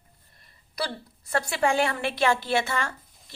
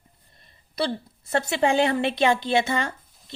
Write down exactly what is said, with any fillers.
तो सबसे पहले हमने क्या किया था